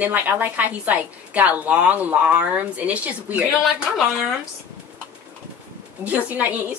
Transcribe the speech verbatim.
Then like I like how he's like got long arms, and it's just weird. You don't like my long arms? Yes, you're not eating.